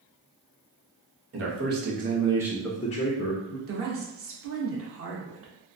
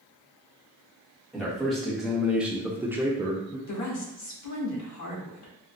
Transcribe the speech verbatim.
In our first examination of the Draper, The rest splendid hardwood.